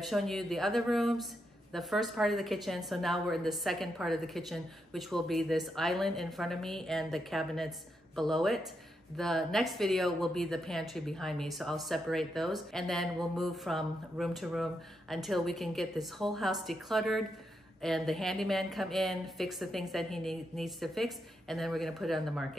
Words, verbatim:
I've shown you the other rooms, the first part of the kitchen, so now we're in the second part of the kitchen, which will be this island in front of me and the cabinets below it. The next video will be the pantry behind me, so I'll separate those, and then we'll move from room to room until we can get this whole house decluttered and the handyman come in, fix the things that he need, needs to fix, and then we're gonna put it on the market.